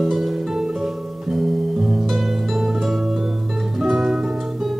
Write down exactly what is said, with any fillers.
(no speech)